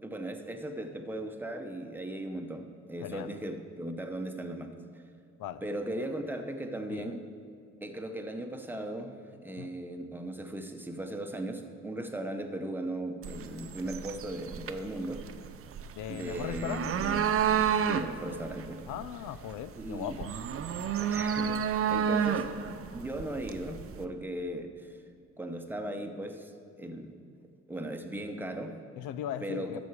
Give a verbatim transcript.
Bueno, es, esa te, te puede gustar y ahí hay un montón. Eh, solo tienes que preguntar dónde están los mapas. Vale. Pero quería contarte que también, eh, creo que el año pasado, eh, no, no sé fue, si fue hace dos años, un restaurante de Perú ganó el primer puesto de, de todo el mundo. ¿De mejor restaurante? Sí, mejor restaurante. Ah, joder, qué guapo. Entonces, yo no he ido porque cuando estaba ahí, pues, el, bueno, es bien caro. Eso te iba a decir. Pero,